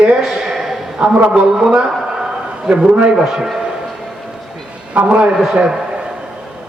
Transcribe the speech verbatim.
দেশ আমরা বলবো না যে ব্রুনাইবাসী, আমরা এদেশের